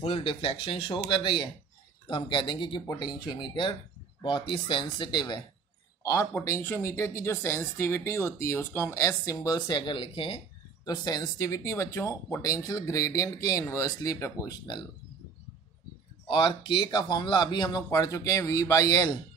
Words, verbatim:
Full reflection show कर रही है तो हम कह देंगे कि पोटेंशियोमीटर बहुत ही सेंसिटिव है। और पोटेंशियोमीटर की जो सेंसिटिविटी होती है उसको हम एस सिंबल से अगर लिखें तो सेंसिटिविटी बच्चों पोटेंशियल ग्रेडियंट के इन्वर्सली प्रोपोर्शनल। और के का फॉर्मूला अभी हम लोग पढ़ चुके हैं वी बाई एल,